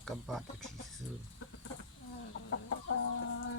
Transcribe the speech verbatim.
干巴的骑士。